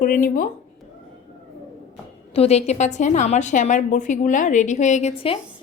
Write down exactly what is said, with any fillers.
করে নিব। তো দেখতে পাচ্ছেন আমার শ্যামার বরফিগুলা রেডি হয়ে গেছে।